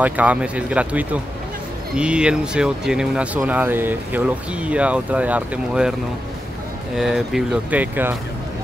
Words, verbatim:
Cada mes es gratuito y el museo tiene una zona de geología, otra de arte moderno, eh, biblioteca,